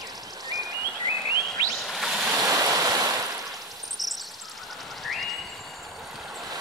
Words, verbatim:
(no speech)